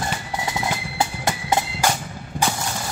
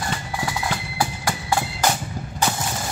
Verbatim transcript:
(no speech)